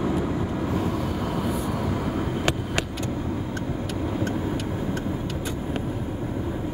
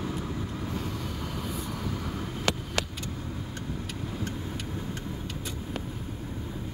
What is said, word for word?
(no speech)